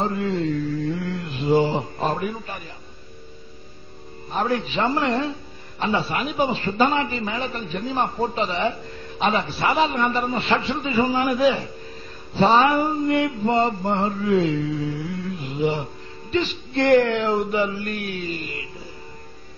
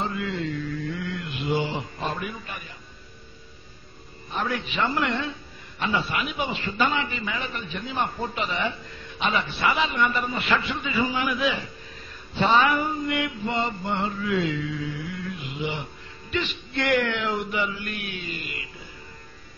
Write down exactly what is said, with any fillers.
அப்படின்னு விட்டாரியா. அப்படி ஜம்னு அந்த சானிப்பம் சுத்த நாட்டி மேளத்தில் ஜன்னிமா போட்டத அதற்கு சாதாரண காந்தரம் சட்சத்தி சொன்னான். இது This gave the lead.